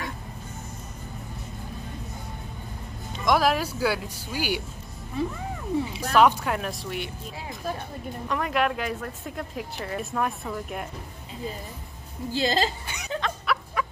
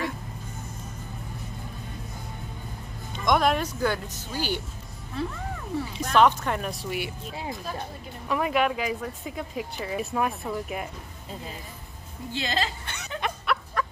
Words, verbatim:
Oh, that is good. It's sweet. Mm-hmm. Soft kind of sweet. Oh my god, guys, let's take a picture. It's nice to look at. Yeah. Yeah.